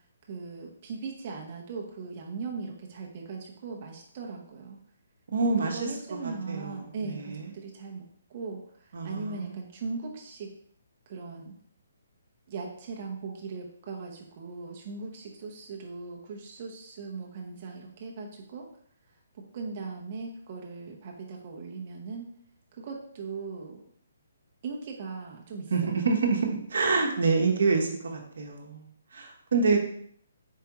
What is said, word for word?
그 비비지 않아도 그 양념이 이렇게 잘 배가지고 맛있더라고요. 어, 맛있을 것 같아요. 네, 네. 가족들이 잘 먹고 아. 아니면 약간 중국식 그런 야채랑 고기를 볶아가지고 중국식 소스로 굴소스, 뭐 간장 이렇게 해가지고 볶은 다음에 그거를 밥에다가 올리면은 그것도 인기가 좀 있어요. 네, 인기가 있을 것 같아요. 근데